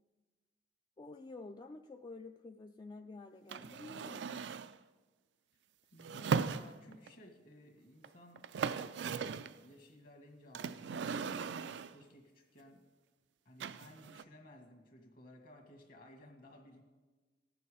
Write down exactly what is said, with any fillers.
O iyi oldu ama çok öyle profesyonel bir hale geldi. Çünkü şey, e, insan yaşı ilerleyince artık keşke küçükken hani ben düşünemezdim çocuk olarak ama keşke ailem daha bilinçli